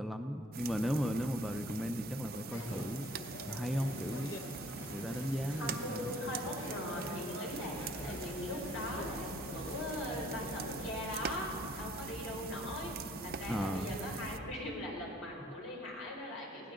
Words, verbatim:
lắm, nhưng mà nếu mà nếu mà bà recommend thì chắc là phải coi thử hay không, kiểu người ta đánh giá hơi bất ngờ thì nghĩ là tại vì cái lúc đó bữa ba sập cha đó đâu có đi đâu nổi, thành ra bây giờ có hai phim là Lật Mặt của Lý Hải với lại kiểu